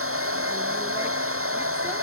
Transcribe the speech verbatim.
You like pizza?